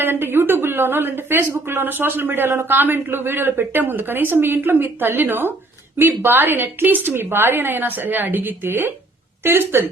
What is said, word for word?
లేదంటే యూట్యూబ్ లోనో లేదంటే ఫేస్బుక్ లోనో సోషల్ మీడియాలోనో కామెంట్లు వీడియోలు పెట్టే ముందు కనీసం మీ ఇంట్లో మీ తల్లినో మీ భార్యను అట్లీస్ట్ మీ భార్యనైనా సరే అడిగితే తెలుస్తుంది.